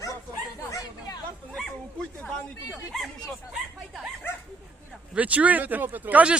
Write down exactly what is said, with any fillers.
не провокуйте даний конфлікт, тому що... Ви чуєте? Каже,